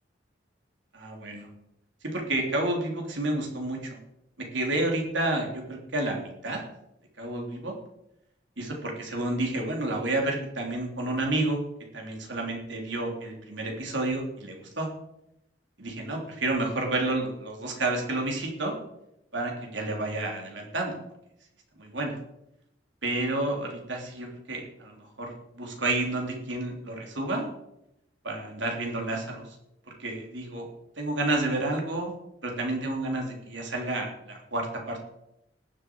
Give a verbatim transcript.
Ah, bueno. Sí, porque Cabo Vivo sí me gustó mucho. Me quedé ahorita, yo creo que a la mitad de Cabo Vivo. Y eso porque según dije, bueno, la voy a ver también con un amigo que también solamente vio el primer episodio y le gustó. Y dije, no, prefiero mejor verlo lo- los dos cada vez que lo visito para que ya le vaya adelantando, porque sí está muy buena. Pero ahorita sí yo creo que a lo mejor busco ahí donde quien lo resuba para andar viendo Lázaros, porque digo, tengo ganas de ver algo, pero también tengo ganas de que ya salga la cuarta parte.